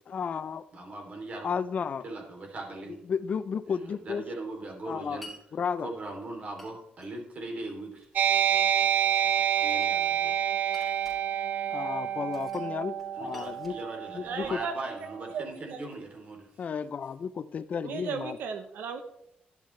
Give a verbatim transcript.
Mama ban yar asma tela ka bacha galin bi bi ko di ko da jeno go biya go nyen brother program run labo a little three day weeks ah pala kon nyal bi bi ko bay ba chen chen jong ya thong eh go bi ko te ka ni ma